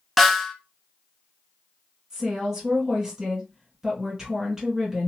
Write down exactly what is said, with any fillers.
Sails were hoisted, but were torn to ribbons.